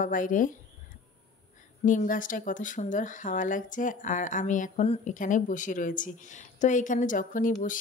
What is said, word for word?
বাইরে নিম গাছটায় কত সুন্দর হাওয়া লাগছে আর আমি এখন এখানে বসে রয়েছি। তো এখানে যখনই বসি